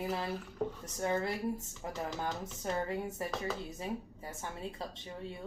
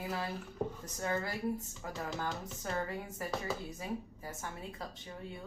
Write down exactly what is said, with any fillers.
on the servings or the amount of servings that you're using. That's how many cups you'll use.